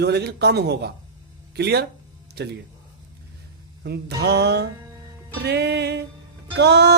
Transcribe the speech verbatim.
जो लेकिन कम होगा। क्लियर? चलिए धा रे का